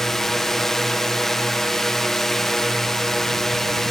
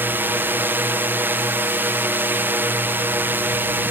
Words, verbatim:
(no speech)